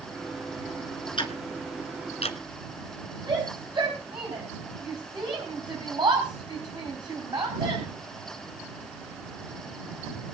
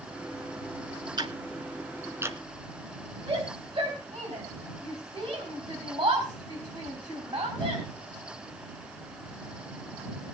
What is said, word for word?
Seems to be lost between two mountains.